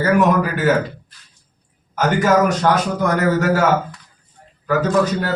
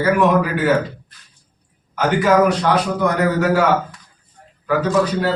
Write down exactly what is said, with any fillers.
జగన్మోహన్ రెడ్డి గారు అధికారం శాశ్వతం అనే విధంగా ప్రతిపక్ష